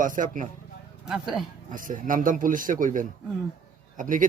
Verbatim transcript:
আছে আপনার? আছে আছে। নামদাম পুলিশে কইবেন। আপনি কি